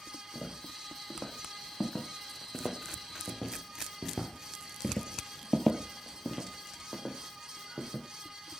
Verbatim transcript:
(no speech)